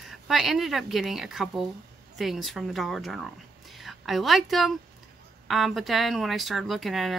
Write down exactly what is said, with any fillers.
But I ended up getting a couple things from the Dollar General. I liked them, um, but then when I started looking at